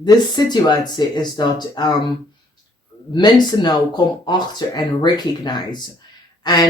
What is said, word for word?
de situatie is dat um, mensen nou komen achter en recognize. En